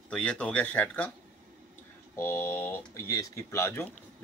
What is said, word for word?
तो ये तो हो गया शर्ट का, और ये इसकी प्लाजो